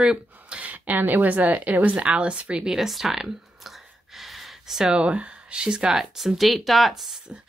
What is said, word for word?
group, and it was a it was an Alice freebie this time. So she's got some date dots